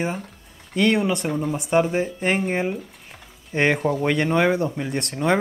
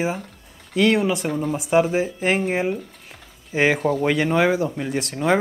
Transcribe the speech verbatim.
y unos segundos más tarde en el eh, Huawei Y nueve dos mil diecinueve.